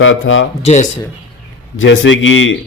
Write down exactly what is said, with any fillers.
था जैसे जैसे कि